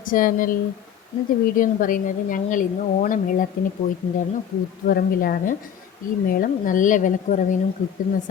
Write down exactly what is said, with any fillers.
Channel ഇന്നത്തെ video എന്ന് പറയുന്നത് ഞങ്ങൾ ഇന്ന് ഓണമേളത്തിന് പോയിട്ടുണ്ടായിരുന്നു. കൂത്തുപറമ്പിലാണ്. ഈ മേളം നല്ല വിലക്കുറവിനും കിട്ടുന്ന